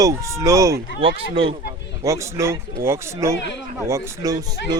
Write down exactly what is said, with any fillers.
Slow, slow, walk slow, walk slow, walk slow, walk slow, slow.